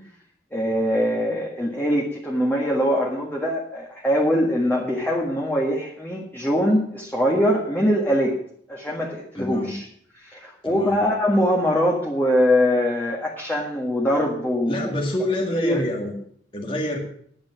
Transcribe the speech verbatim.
آه الآلي تي تمنمية اللي هو ارنولد ده حاول ان بيحاول ان هو يحمي جون الصغير من الآلات عشان ما تقتلهوش، وبقى مغامرات واكشن وضرب و... لا بس هو لا اتغير يعني اتغير